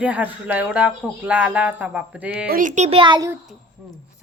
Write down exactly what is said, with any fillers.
ते हर्षूला एवढा खोकला आला होता बापरे, उलटी बी आली होती.